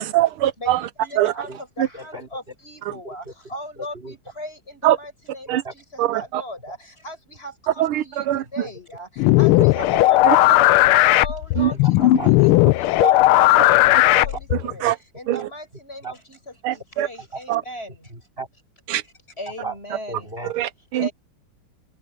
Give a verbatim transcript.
May you deliver us from the hands of evil. Oh Lord, we pray in the mighty name of Jesus that, Lord, as we have come to you today, as we have come, oh Lord Jesus, in the mighty name of Jesus we pray. Amen. Amen. Amen.